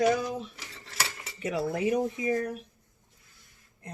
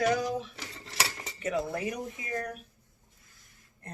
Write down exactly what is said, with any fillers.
So get a ladle here.